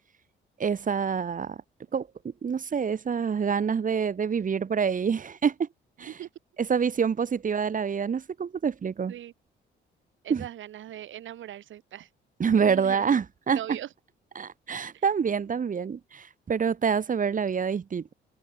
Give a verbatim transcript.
esa, co- no sé, esas ganas de, de vivir por ahí, esa visión positiva de la vida, no sé cómo te explico, Sí, esas ganas de enamorarse ah, de un ¿verdad? novio. También, también, pero te hace ver la vida distinta.